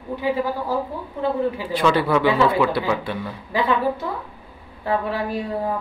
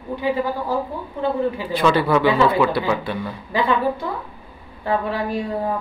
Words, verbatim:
উঠাইতে পারতাম অল্প, পুরোপুরি উঠাইতে পারতাম, সঠিকভাবে মুভ করতে পারতেন না, ব্যথা করতো। তারপর আমি